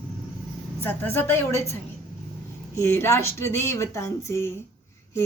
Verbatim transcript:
जाता जाता एवढेच सांगेन, हे राष्ट्रदेवतांचे